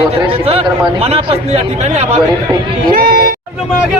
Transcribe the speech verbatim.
मनापासून या ठिकाणी आभार.